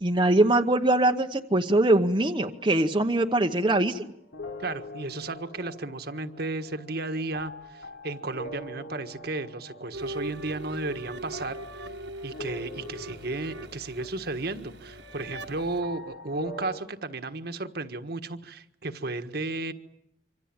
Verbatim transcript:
y nadie más volvió a hablar del secuestro de un niño, que eso a mí me parece gravísimo. Claro, y eso es algo que lastimosamente es el día a día en Colombia. A mí me parece que los secuestros hoy en día no deberían pasar y que, y que, sigue, que sigue sucediendo. Por ejemplo, hubo un caso que también a mí me sorprendió mucho, que fue el de